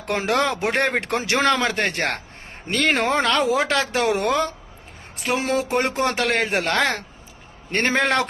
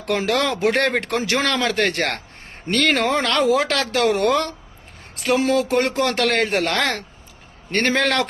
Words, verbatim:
ಹಾಕೊಂಡು ಬುಡೆ ಬಿಟ್ಕೊಂಡು ಜೀವನ ಮಾಡ್ತಾ ಇದ್ದ. ನೀನು ನಾವು ಓಟ್ ಹಾಕ್ದವ್ರು ಸ್ಲಮ್ಮು ಕೊಳುಕು ಅಂತೆಲ್ಲ ಹೇಳ್ದಲ್ಲ, ನಿನ್ನ ಮೇಲೆ ನಾವು